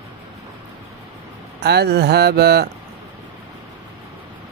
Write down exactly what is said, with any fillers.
أذهب